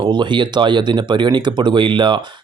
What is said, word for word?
ഉളുഹിയ്യത്തായി അതിനെ പരിഗണിക്കപ്പെടുകയില്ല